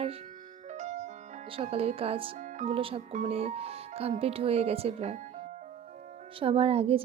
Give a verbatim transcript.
সকালের কাজগুলো সব মানে কমপ্লিট হয়ে গেছে প্রায়। সবার আগে